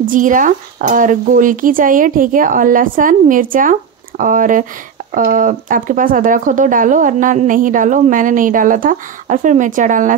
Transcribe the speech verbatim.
जीरा और गोलकी चाहिए, ठीक है, और लहसुन, मिर्चा, और आपके पास अदरक हो तो डालो और ना नहीं डालो, मैंने नहीं डाला था। और फिर मिर्चा डालना